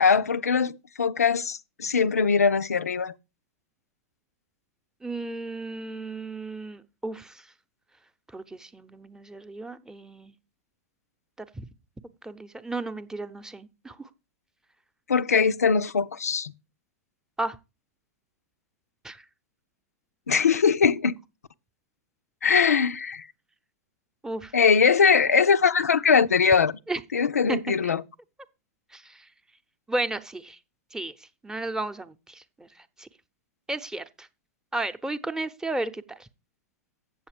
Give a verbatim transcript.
Ah, ¿por qué las focas siempre miran hacia arriba? Mm, uf, porque siempre mira hacia arriba. Eh, estar focalizado. No, no, mentiras, no sé. Porque ahí están los focos. Ah, uf. Ey, ese, ese fue mejor que el anterior. Tienes que admitirlo. Bueno, sí, sí, sí, no nos vamos a mentir, ¿verdad? Sí, es cierto. A ver, voy con este a ver qué tal.